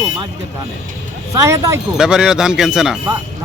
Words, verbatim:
ব্যাপারীরা ধান কিনছে না।